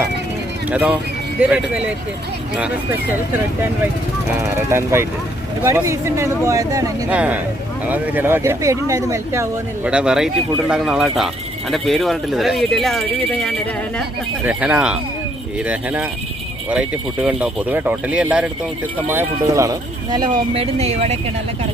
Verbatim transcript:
ഏതോ red and white. ഇവിടെ variety food ഉണ്ടാക്കുന്ന ആളാട്ടാ. എന്റെ പേര് പറഞ്ഞിട്ടില്ല. രഹന. ഈ രഹന വെറൈറ്റി ഫുഡ് ഉണ്ടോ? പൊതുവെ ടോട്ടലി എല്ലാവരുടെ അടുത്തും വ്യത്യസ്തമായ ഫുഡുകളാണ്. നല്ല ഹോം മെയ്ഡ് നെയ്വടൊക്കെ